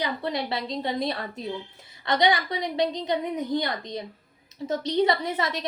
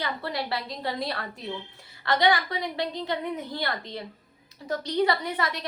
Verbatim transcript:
आपको net banking करनी आती हो। अगर आपको नेट बैंकिंग करनी नहीं आती है तो प्लीज़ अपने साथ एक